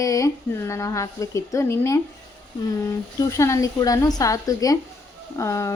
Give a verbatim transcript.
ನಾನು ಹಾಕಬೇಕಿತ್ತು. ನಿನ್ನೆ ಟ್ಯೂಷನಲ್ಲಿ ಕೂಡ ಸಾತುಗೆ